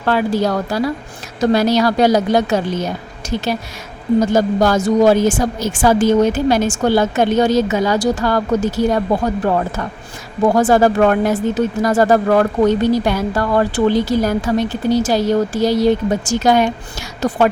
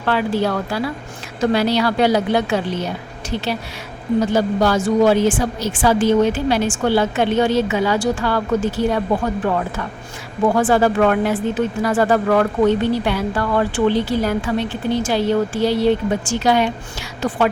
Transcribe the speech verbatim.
Part दिया होता ना, तो मैंने यहाँ पे अलग अलग कर लिया है, ठीक है। मतलब बाजू और ये सब एक साथ दिए हुए थे, मैंने इसको अलग कर लिया। और ये गला जो था आपको दिख ही रहा है, बहुत ब्रॉड था, बहुत ज़्यादा ब्रॉडनेस दी, तो इतना ज़्यादा ब्रॉड कोई भी नहीं पहनता। और चोली की लेंथ हमें कितनी चाहिए होती है, ये एक बच्ची का है तो